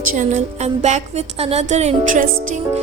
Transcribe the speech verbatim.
channel. I'm back with another interesting